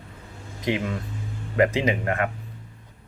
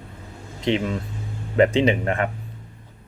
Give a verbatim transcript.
พิมพ์แบบที่หนึ่งนะครับ